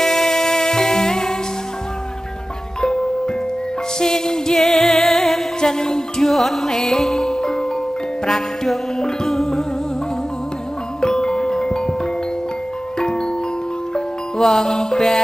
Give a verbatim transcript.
Sinjen cendone pradung wong